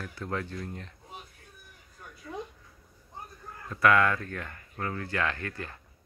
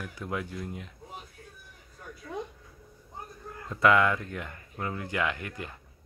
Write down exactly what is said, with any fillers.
Itu bajunya ketarik ya, belum dijahit ya.